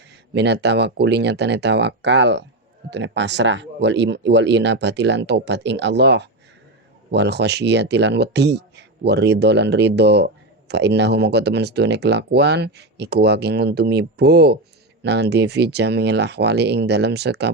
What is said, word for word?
minat tawakkuli nyatane tawakal utune pasrah wal wal inabati lan tobat ing Allah wal khasyiyati lan wedi waridho lan ridho fa innahu mongko temen sedune kelakuan iku waking untumibo nanti fi jamil ahwali ing dalam sekap